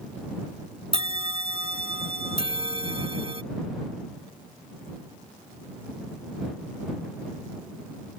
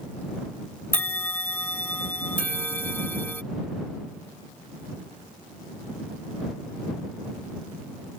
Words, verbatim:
(no speech)